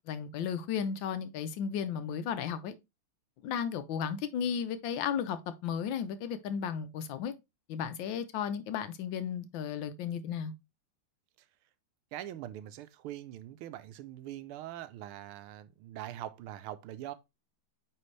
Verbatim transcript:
dành một cái lời khuyên cho những cái sinh viên mà mới vào đại học ấy, cũng đang, kiểu, cố gắng thích nghi với cái áp lực học tập mới này, với cái việc cân bằng cuộc sống ấy, thì bạn sẽ cho những cái bạn sinh viên lời lời khuyên như thế nào? Cá nhân mình thì mình sẽ khuyên những cái bạn sinh viên đó là đại học là học là do